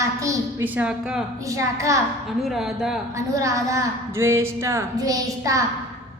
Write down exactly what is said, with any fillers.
Ati. Vishaka. Vishaka. Anuradha. Anuradha. Jyeshta. Jyeshta.